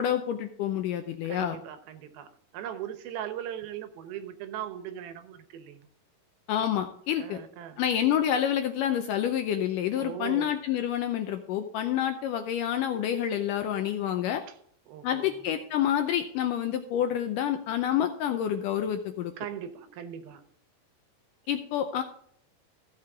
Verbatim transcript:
புடவ போட்டுட்டு போ முடியாது இல்லையா? கண்டிப்பா, கண்டிப்பா. ஆனா ஒரு சில அலுவலகங்கள்ல புடவை மட்டும் தான் உண்டுங்கிற இடமும் இருக்கு இல்லையா? ஆமா, அ, இருக்கு. அ. ஆனா என்னுடைய அலுவலகத்துல அந்த சலுகைகள் இல்லை. இது ஒரு ஓ! பன்னாட்டு நிறுவனம் என்றப்போ, பன்னாட்டு வகையான உடைகள் எல்லாரும் அணிவாங்க. ஓஹோ! அதுக்கேத்த மாதிரி நம்ம வந்து போடுறது தான் அ நமக்கு அங்க ஒரு கௌரவத்த குடுக்கும். கண்டிப்பா, கண்டிப்பா. இப்போ அ